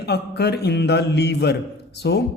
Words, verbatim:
occur in the liver. So